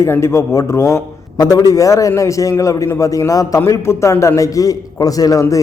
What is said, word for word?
கண்டிப்பாக போட்டுருவோம். மற்றபடி வேறு என்ன விஷயங்கள் அப்படின்னு பார்த்தீங்கன்னா, தமிழ் புத்தாண்டு அன்னைக்கு குலசையில் வந்து